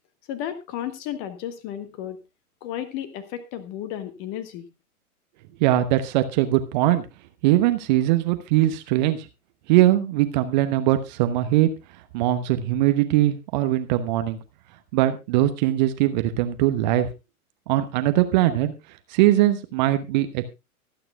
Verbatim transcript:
So that constant adjustment could quietly affect a mood and energy. Yeah, that's such a good point. Even seasons would feel strange. Here we complain about summer heat, monsoon humidity, or winter mornings, but those changes give rhythm to life. On another planet, seasons might be